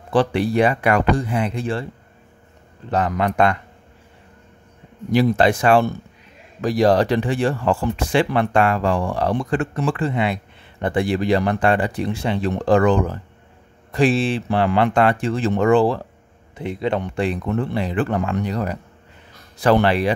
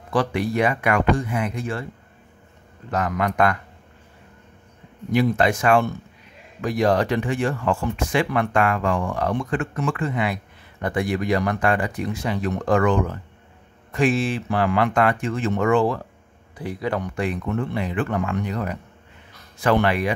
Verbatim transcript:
có tỷ giá cao thứ hai thế giới là Malta. Nhưng tại sao bây giờ ở trên thế giới họ không xếp Malta vào ở mức cái mức thứ hai? Là tại vì bây giờ Malta đã chuyển sang dùng euro rồi. Khi mà Malta chưa có dùng euro á, thì cái đồng tiền của nước này rất là mạnh nha các bạn. Sau này á,